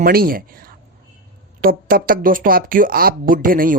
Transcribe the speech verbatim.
मणि है, तो तब तक दोस्तों आपकी आप बूढ़े नहीं हो।